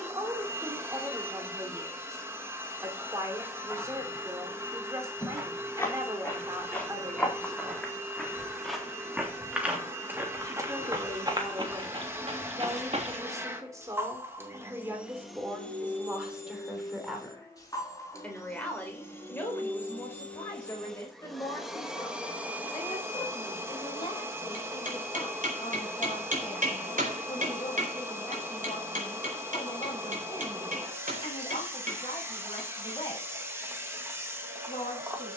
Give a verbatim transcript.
Oh, she's always on her game. A quiet, reserved girl who dressed plain and never went about with other young people. She turned away not alone, knowing in her secret soul that her youngest born was lost to her forever. In reality, nobody was more surprised over this than Morris himself. They had certainly and unanimously decided against calling Cora Anne when they wrote to taking Betsy Rossman home alone from Pins, and had offered to drive her the rest of the way. Florence stood